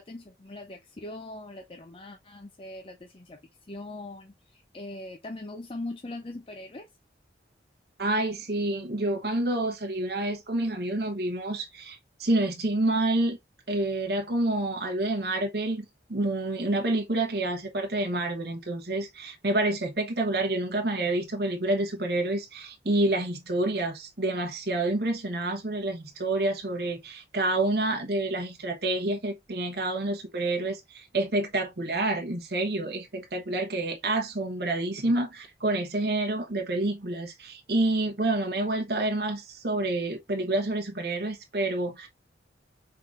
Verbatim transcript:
atención como las de acción, las de romance, las de ciencia ficción. Eh, también me gustan mucho las de superhéroes. Ay, sí, yo cuando salí una vez con mis amigos nos vimos, si no estoy mal, eh, era como algo de Marvel, muy- una película que hace parte de Marvel, entonces me pareció espectacular, yo nunca me había visto películas de superhéroes y las historias, demasiado impresionada sobre las historias, sobre cada una de las estrategias que tiene cada uno de los superhéroes, espectacular, en serio, espectacular, quedé asombradísima con ese género de películas. Y bueno, no me he vuelto a ver más sobre películas sobre superhéroes, pero